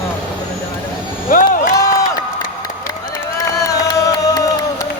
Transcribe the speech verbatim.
Go!